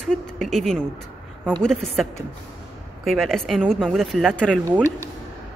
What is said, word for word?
اسود الاي في نود موجوده في السبتم. اوكي، يبقى الاس اي نود موجوده في اللاترال وول